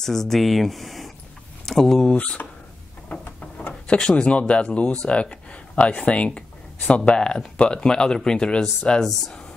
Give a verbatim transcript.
This is the loose. It's actually it's not that loose, I think. It's not bad, but my other printer is as